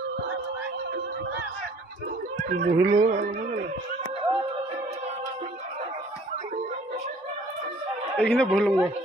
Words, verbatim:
বহিলো এইখানে বহিলো